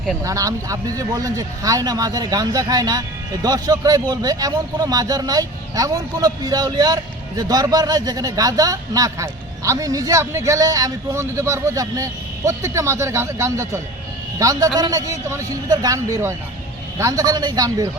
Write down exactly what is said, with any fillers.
না আমি আপনি যে বললেন যে খায় না মাজারে গাঞ্জা খায় না, এই দর্শকরাই বলবে এমন কোনো মাজার নাই, এমন কোনো পীরাউলিয়ার যে দরবার নাই যেখানে গাঁজা না খায়। আমি নিজে আপনি গেলে আমি প্রমাণ দিতে পারবো যে আপনি প্রত্যেকটা মাজারে গাঞ্জা চলে। গাঞ্জা ছাড়া নাকি মানে শিল্পীদের গান বের হয় না, গাঞ্জা খেলে নাকি গান বের হয়।